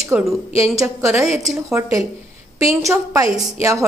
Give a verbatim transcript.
कडू यांच्या करा येथील हॉटेल पिंच ऑफ पाईस या